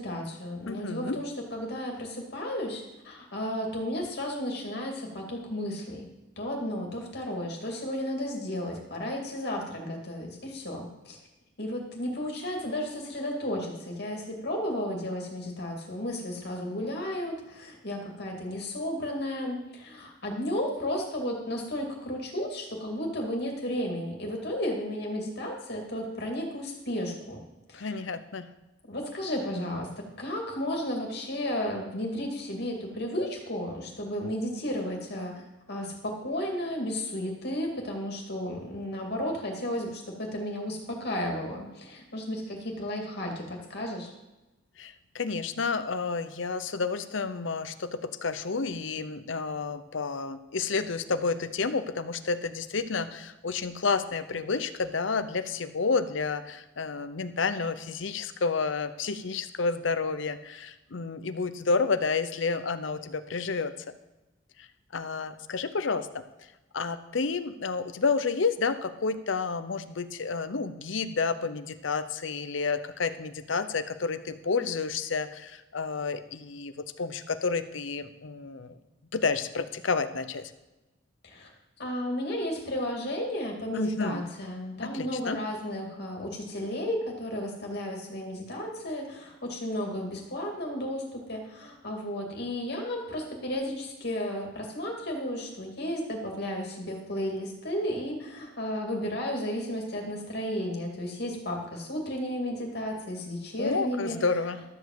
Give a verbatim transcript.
медитацию. Но дело в Мгм. том, что когда я просыпаюсь, а, то у меня сразу начинается поток мыслей. То одно, то второе. Что сегодня надо сделать? Пора идти завтрак готовить. И все. И вот не получается даже сосредоточиться. Я если пробовала делать медитацию, мысли сразу гуляют, я какая-то несобранная. А днем просто вот настолько кручусь, что как будто бы нет времени. И в итоге для меня медитация это вот про некую спешку. Понятно. Вот скажи, пожалуйста, как можно вообще внедрить в себе эту привычку, чтобы медитировать а, а, спокойно, без суеты, потому что м, наоборот хотелось бы, чтобы это меня успокаивало. Может быть, какие-то лайфхаки подскажешь? Конечно, э, я с удовольствием э, что-то подскажу и э, исследую с тобой эту тему, потому что это действительно очень классная привычка, да, для всего, для э, ментального, физического, психического здоровья. М, И будет здорово, да, если она у тебя приживется. А, скажи, пожалуйста, а ты, э, у тебя уже есть, да, какой-то, может быть, э, ну, гид, да, по медитации или какая-то медитация, которой ты пользуешься, э, и вот с помощью которой ты м, пытаешься практиковать начать? А, У меня есть приложение по Мгм. медитациям. Там много Отлично. разных а, учителей, которые выставляют свои медитации. Очень много в бесплатном доступе. А, Вот. И я просто периодически просматриваю, что есть, добавляю себе в плейлисты и а, выбираю в зависимости от настроения. То есть есть папка с утренними медитациями, с О, как вечерними. здорово.